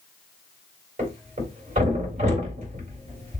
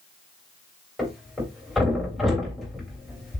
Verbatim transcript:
(no speech)